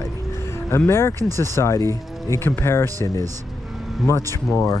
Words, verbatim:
American society, in comparison, is much more